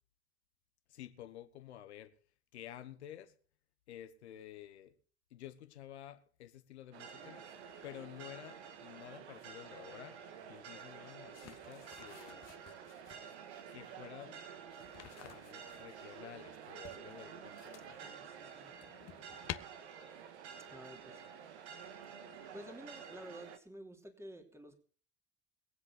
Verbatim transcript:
sí pongo como a ver que antes, este, yo escuchaba ese estilo de música, pero no era nada parecido al de ahora. Incluso eran artistas que, que fueran ah, regionales, por decirlo de alguna forma. Ay, pues, pues a mí la, la verdad sí me gusta que, que los